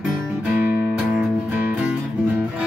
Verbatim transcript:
(no speech)